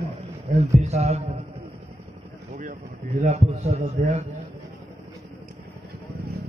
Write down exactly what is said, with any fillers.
MP साहब, जिला परिषद अध्यक्ष,